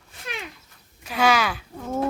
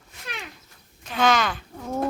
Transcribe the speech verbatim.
ค่ะ